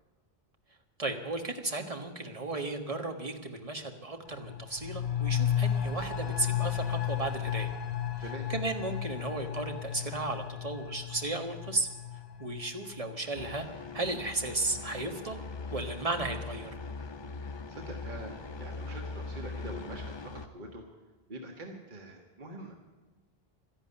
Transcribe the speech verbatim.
طيب هو الكاتب ساعتها ممكن إن هو يجرب يكتب المشهد بأكتر من تفصيلة ويشوف أنهي واحدة بتسيب أثر أقوى بعد القراية. تمام. كمان ممكن إن هو يقارن تأثيرها على تطور الشخصية أو القصة، ويشوف لو شالها هل الإحساس هيفضل ولا المعنى هيتغير. تصدق فعلا يعني لو شلت تفصيلة كده والمشهد فقد قوته بيبقى كانت آه، مهمة.